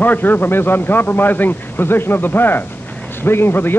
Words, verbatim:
departure from his uncompromising position of the past. Speaking for the